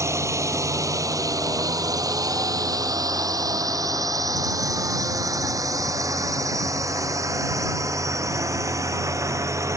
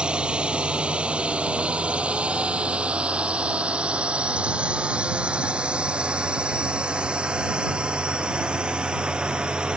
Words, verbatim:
(no speech)